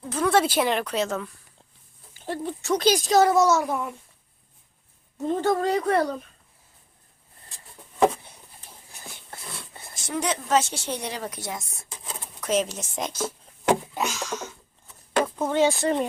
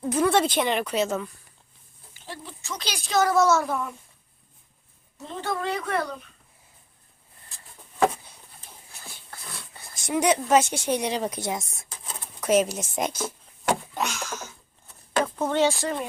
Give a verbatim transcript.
Bunu da bir kenara koyalım. Evet, bu çok eski arabalardan. Bunu da buraya koyalım. Şimdi başka şeylere bakacağız. Koyabilirsek. Yok, bu buraya sığmıyor.